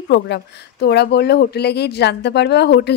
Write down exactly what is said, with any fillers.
Programme. তো ওরা বললো হোটেলে গিয়ে জানতে পারবে বা হোটেল